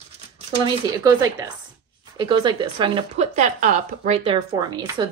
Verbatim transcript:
So let me see. It goes like this. It goes like this. So I'm going to put that up right there for me. So